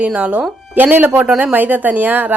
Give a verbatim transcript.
எண்ணெயில போட்டோன்னே மைதா தனியா,